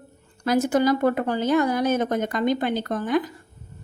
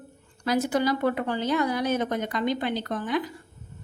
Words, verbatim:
மஞ்சத்தூள்லாம் போட்டிருக்கோம் இல்லையா, அதனால் இதில் கொஞ்சம் கம்மி பண்ணிக்கோங்க.